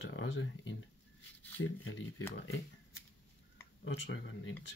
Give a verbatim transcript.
Der er også en pind, jeg lige vipper af og trykker den ind til